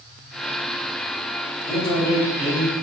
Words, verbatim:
Enjoy it, baby.